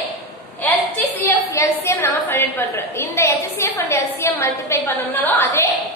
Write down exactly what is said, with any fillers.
H C F L C M நம்ம find பண்றோம். இந்த H C F and L C M multiply பண்ணோம்னாலும் அதே